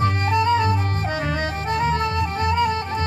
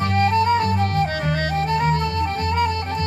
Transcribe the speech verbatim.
(no speech)